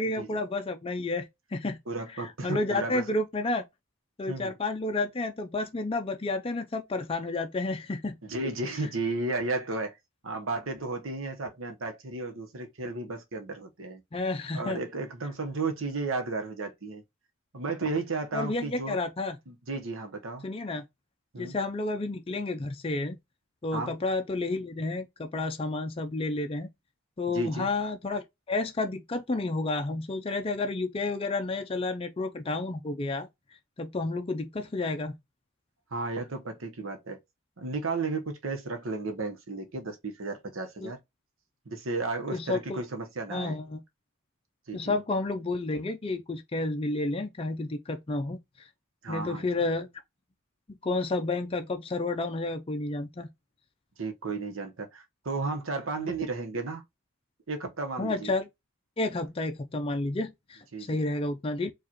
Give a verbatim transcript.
का जी, पूरा बस अपना ही है। पूरा प हम लोग पूरा जाते हैं बस ग्रुप में ना, तो हुँ, हुँ। चार पाँच लोग रहते हैं, तो बस में इतना बतियाते हैं ना, सब परेशान हो जाते हैं। जी, जी, जी, यह यह तो है। हाँ, बातें तो होती ही हैं, साथ में अंताक्षरी और दूसरे खेल भी बस के अंदर होते हैं। और एक एकदम समझो चीजें यादगार हो जाती हैं। मैं तो यही चाहता और हूँ भैया कि क्या कह जो रहा था, जी, जी, हाँ, बताओ। सुनिए ना, हुँ, जैसे हम लोग अभी निकलेंगे घर से, तो हाँ, कपड़ा तो ले ही ले रहे हैं, कपड़ा सामान सब ले ले रहे हैं, तो जी, जी। वहाँ थोड़ा कैश का दिक्कत तो नहीं होगा? हम सोच रहे थे अगर यूपीआई वगैरह नहीं चला, नेटवर्क डाउन हो गया, तब तो हम लोग को दिक्कत हो जाएगा। हाँ, यह तो पते की बात है। निकाल लेंगे, कुछ कैश रख लेंगे बैंक से लेके दस बीस हजार पचास तो, हजार जिससे आ- तो उस तरह की सबको, कोई समस्या ना हाँ आए। हाँ, जी, तो जी, सबको हम लोग बोल देंगे कि कुछ कैश भी ले लें, काहे कि दिक्कत ना हो। नहीं तो हाँ, फिर अ, कौन सा बैंक का कब सर्वर डाउन हो जाएगा कोई नहीं जानता। जी, कोई नहीं जानता। तो हम चार पांच दिन ही तो रहेंगे ना? एक हफ्ता मान हाँ लीजिए। चार, एक हफ्ता, एक हफ्ता मान लीजिए, जी, जी, सही रहेगा उतना दिन।